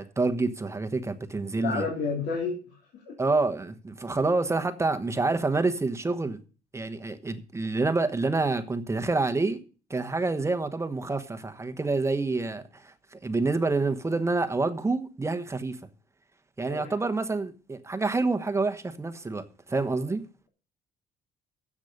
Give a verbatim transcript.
التارجتس والحاجات اللي كانت بتنزل لي. العالم بينتهي. اه فخلاص انا حتى مش عارف امارس الشغل. يعني اللي انا ب... اللي انا كنت داخل عليه كان حاجه زي ما يعتبر مخففه، حاجه كده زي بالنسبه للي المفروض ان انا اواجهه، دي حاجه خفيفه. يعني يعتبر مثلا حاجه حلوه بحاجه وحشه في نفس الوقت، فاهم قصدي؟